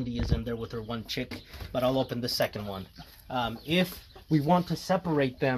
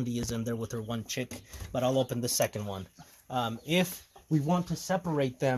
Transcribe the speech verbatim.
is in there with her one chick, but I'll open the second one. Um, if we want to separate them,